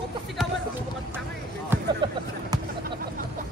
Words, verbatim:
Puto sigawan mo, mukhang tanga eh.